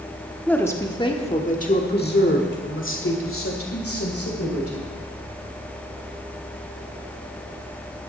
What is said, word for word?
Let us be thankful that you are preserved from a state of such insensibility.